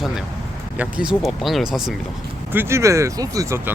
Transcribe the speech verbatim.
괜찮네요. 야키소바 빵을 샀습니다. 그 집에 소스 있었잖아.